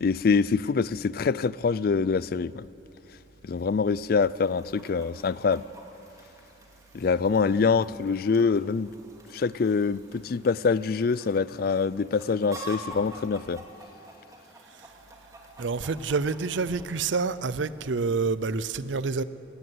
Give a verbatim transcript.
Et c'est c'est fou parce que c'est très très proche de, de la série, quoi. Ils ont vraiment réussi à faire un truc, euh, c'est incroyable. Il y a vraiment un lien entre le jeu, même chaque euh, petit passage du jeu, ça va être euh, des passages dans la série, c'est vraiment très bien fait. Alors en fait, j'avais déjà vécu ça avec euh, bah, le Seigneur des Anneaux.